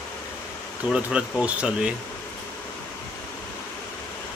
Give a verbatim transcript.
थोडा थोडाच पाऊस चालू आहे.